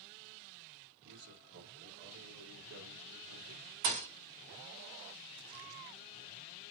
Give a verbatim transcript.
Diese trockene Augen wieder.